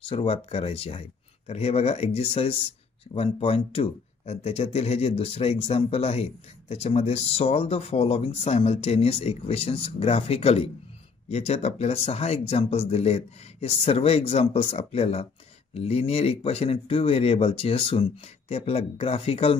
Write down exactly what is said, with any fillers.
सुरुवात करायची आहे. तर हे बघा एक्झरसाइज वन पॉईंट टू आणि त्याच्यातील हे जे दुसरं एक्झाम्पल आहे त्याच्यामध्ये solve the following simultaneous equations graphically. याच्यात आपल्याला सहा एक्झाम्पल्स दिले आहेत. हे सर्व एक्झाम्पल्स आपल्याला लिनियर इक्वेशन इन टू व्हेरिएबलचे असून ते आपल्याला ग्राफिकल